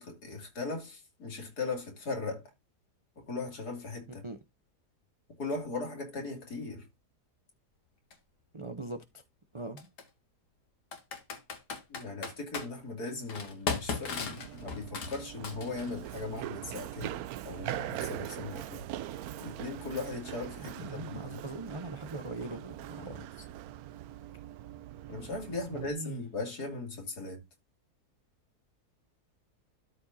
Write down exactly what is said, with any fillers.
اختلف، مش اختلف، اتفرق. وكل واحد شغال في حتة، مم. وكل واحد وراه حاجات تانية كتير. اه بالظبط. اه يعني افتكر ان احمد عز ما مش فاهم، ما بيفكرش ان هو يعمل حاجة مع احمد ساعتين او حسن وسام. الاتنين كل واحد يتشغل في حتة تانية. انا اظن انا بحب الرأيين خالص. انا مش عارف ليه احمد عز يعني مبقاش يعمل مسلسلات.